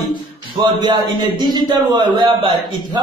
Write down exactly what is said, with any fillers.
But we are in a digital world whereby it helps